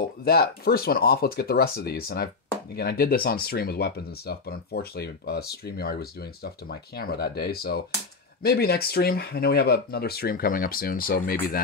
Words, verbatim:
that first one off, let's get the rest of these. And I've, again, I did this on stream with weapons and stuff, but unfortunately uh, StreamYard was doing stuff to my camera that day, so maybe next stream. I know we have a, another stream coming up soon, so maybe then.